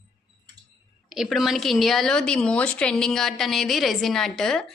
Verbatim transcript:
ఇప్పుడు మనకి ఇండియాలో ది మోస్ట్ ట్రెండింగ్ ఆర్ట్ అనేది రెజిన్ ఆర్ట్.